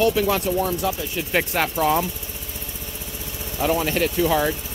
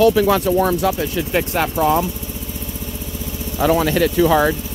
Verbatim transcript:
Hoping once it warms up, it should fix that problem. I don't want to hit it too hard.